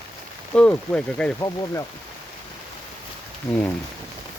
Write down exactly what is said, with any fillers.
เออกล้วยก็ใกล้พอบวมแล้วอืม